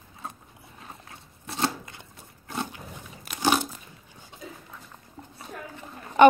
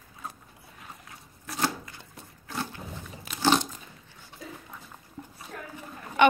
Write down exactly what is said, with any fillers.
Oh.